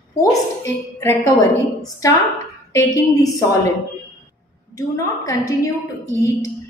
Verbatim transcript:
Post recovery, start taking the solid. Do not continue to eat